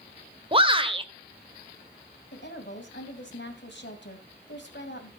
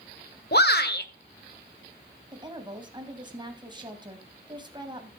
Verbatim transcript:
Why? In intervals under this natural shelter, there spread out